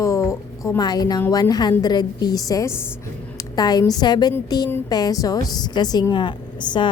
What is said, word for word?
kumain ng one hundred pieces times seventeen pesos kasi nga sa